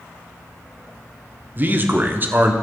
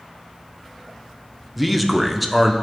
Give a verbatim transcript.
These grains are